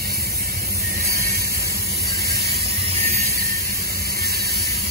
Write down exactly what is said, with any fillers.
(no speech)